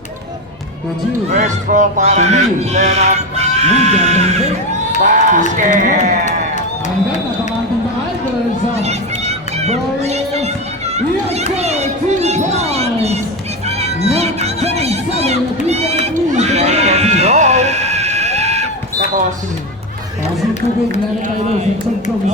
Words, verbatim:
First throw para kay Leonard. Basket! And then nakamanting the Tigers. Boris, yes sir, two points. Not ten seven, three point three. Tapos. As yung tubig na Tigers.